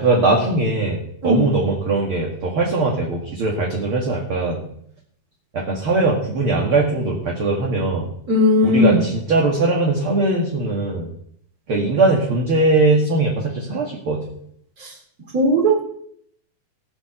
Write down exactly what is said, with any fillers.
그러니까 나중에 너무 너무 그런 게 더 활성화되고 기술 발전을 해서 약간 약간 사회와 구분이 안 갈 정도로 발전을 하면 음. 우리가 진짜로 살아가는 사회에서는 그러니까 인간의 존재성이 약간 살짝 사라질 것 같아요. 그런